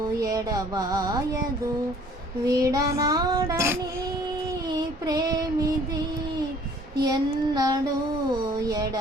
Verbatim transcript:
ఎడబాయదు విడనాడని ప్రేమిది ఎన్నడూ ఎడ